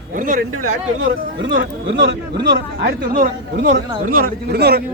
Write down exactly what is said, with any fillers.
ഇരുന്നൂറ് രണ്ട് വിളി ആയിരത്തി ഒരുന്നൂറ് ഒരുന്നൂറ് ഒരുന്നൂറ് ഒരുന്നൂറ് ആയിരത്തി ഒരുന്നൂറ് ഒരുന്നൂറ് ഒരുന്നൂറ് ഒരുന്നൂറ്